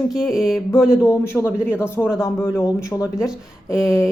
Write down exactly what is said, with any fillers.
Çünkü böyle doğmuş olabilir ya da sonradan böyle olmuş olabilir.